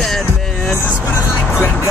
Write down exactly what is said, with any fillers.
Dead man.